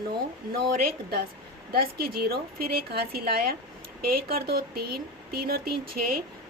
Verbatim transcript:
नौ, नौ और एक दस, दस की जीरो, फिर एक हाथ हिलाया, एक और दो तीन, तीन और तीन छः,